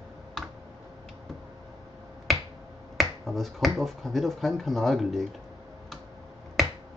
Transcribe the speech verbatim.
Aber es kommt auf, wird auf keinen Kanal gelegt.